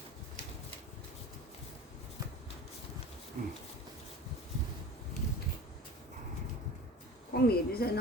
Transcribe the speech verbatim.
ของหนีบดิฉัน